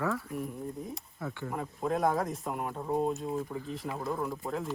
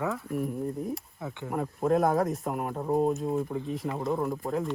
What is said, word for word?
ఇది మనకు పొరేలాగా తీస్తాం అనమాట. రోజు ఇప్పుడు గీసినప్పుడు రెండు పొరేలు